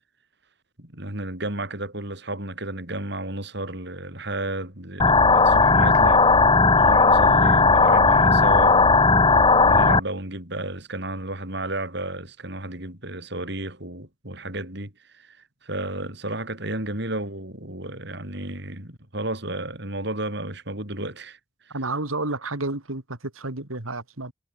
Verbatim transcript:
إن احنا نتجمع كده، كل أصحابنا كده نتجمع ونسهر ل- لحد الصبح ما يطلع، ونروح نصلي ونقعد معانا سوا، ونلعب بقى ونجيب بقى إذا كان عن- الواحد معاه لعبة، إذا كان واحد يجيب صواريخ و- والحاجات دي. فصراحة كانت أيام جميلة و- ويعني خلاص بقى الموضوع ده ما- مش موجود دلوقتي. انا عاوز اقول لك حاجه يمكن انت تتفاجئ بيها يا احمد.